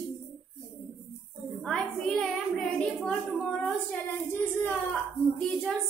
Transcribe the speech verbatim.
I feel I am ready for tomorrow's challenges. Uh, teachers